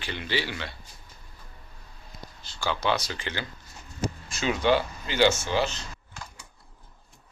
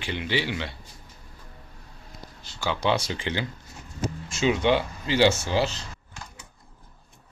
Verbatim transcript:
Sökelim değil mi? Şu kapağı sökelim. Şurada vidası var.